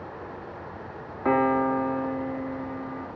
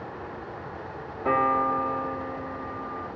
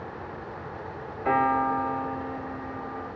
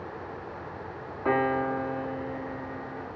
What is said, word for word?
(no speech)